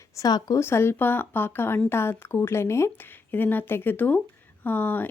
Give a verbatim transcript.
ಸಾಕು. ಸ್ವಲ್ಪ ಪಾಕ ಅಂಟಾದ ಕೂಡಲೇ ಇದನ್ನು ತೆಗೆದು